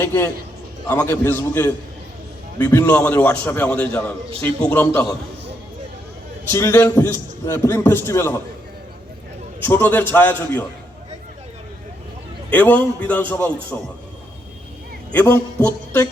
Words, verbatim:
অনেকে আমাকে ফেসবুকে বিভিন্ন আমাদের হোয়াটসঅ্যাপে আমাদের জানান সেই প্রোগ্রামটা হবে, চিলড্রেন ফিল্ম ফেস্টিভ্যাল হবে, ছোটদের ছায়াছবি হবে এবং বিধানসভা উৎসব হবে এবং প্রত্যেক